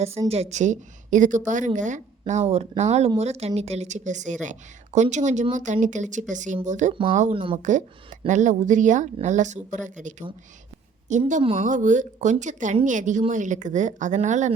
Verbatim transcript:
பிசைஞ்சாச்சு. இதுக்கு பாருங்கள், நான் ஒரு நாலு முறை தண்ணி தெளித்து பிசைகிறேன். கொஞ்சம் கொஞ்சமாக தண்ணி தெளித்து பிசையும் போது மாவு நமக்கு நல்ல உதிரியாக நல்லா சூப்பராக கிடைக்கும். இந்த மாவு கொஞ்சம் தண்ணி அதிகமாக இழுக்குது, அதனால்